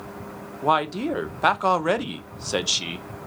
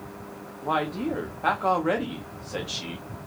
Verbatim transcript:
"Why, dear, back already," said she.